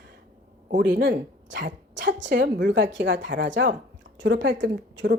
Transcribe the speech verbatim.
우리는 자, 차츰 물갈퀴가 닳아져 졸업할, 때, 졸업